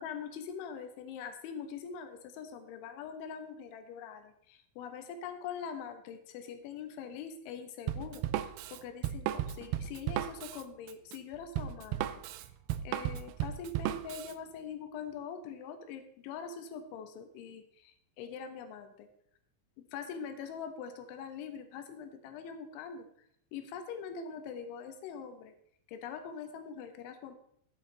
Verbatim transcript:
sea, muchísimas veces, ni así, muchísimas veces esos hombres van a donde la mujer a llorarle, o a veces están con la amante y se sienten infeliz e inseguros, porque dicen, no, si, si ella hizo eso conmigo, si yo era su amante, eh, fácilmente ella va a seguir buscando otro y otro, y yo ahora soy su esposo y ella era mi amante. Fácilmente esos dos puestos quedan libres, fácilmente están ellos buscando, y fácilmente, como te digo, ese hombre que estaba con esa mujer que era su